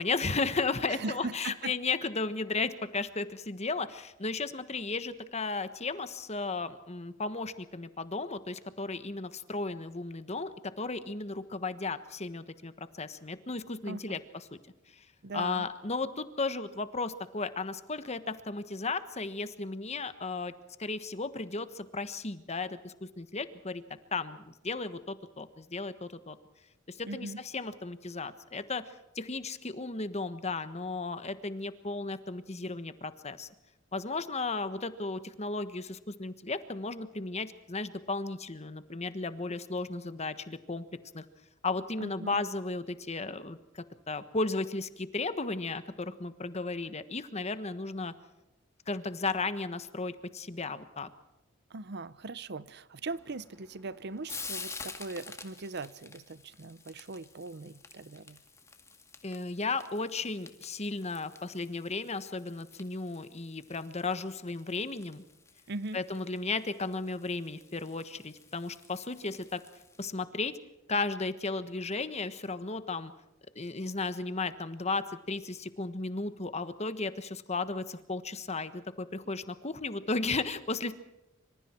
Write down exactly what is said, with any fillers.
Нет, поэтому мне некуда внедрять пока что это всё дело. Но еще смотри, есть же такая тема с, м, помощниками по дому, то есть которые именно встроены в умный дом и которые именно руководят всеми вот этими процессами. Это, ну, искусственный Ага. интеллект, по сути. Да. А, но вот тут тоже вот вопрос такой: а насколько это автоматизация, если мне, э, скорее всего, придется просить, да, этот искусственный интеллект, и говорить: "Так, там, сделай вот то-то, то-то, сделай то-то, то-то". То есть это не Мгм. совсем автоматизация. Это технически умный дом, да, но это не полное автоматизирование процесса. Возможно, вот эту технологию с искусственным интеллектом можно применять, знаешь, дополнительную, например, для более сложных задач или комплексных. А вот именно Ага. базовые вот эти, э, как это, пользовательские требования, о которых мы проговорили, их, наверное, нужно, скажем так, заранее настроить под себя, вот так. Ага, хорошо. А в чем, в принципе, для тебя преимущество вот такой автоматизации, достаточно большой, полной и так далее? Э, я очень сильно в последнее время особенно ценю и прям дорожу своим временем, Мгм. поэтому для меня это экономия времени в первую очередь. Потому что, по сути, если так посмотреть, каждое телодвижение всё равно там, э, не знаю, занимает там двадцать тридцать секунд, минуту, а в итоге это всё складывается в полчаса. И ты такой приходишь на кухню в итоге после